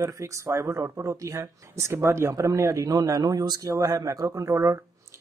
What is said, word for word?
Fix five volt output होती है। इसके बाद यहाँ पर हमने आर्डिनो नैनो यूज किया हुआ है, माइक्रो कंट्रोलर